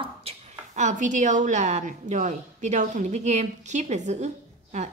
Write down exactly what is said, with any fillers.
uh, video là rồi video thường đến game, keep là giữ, uh,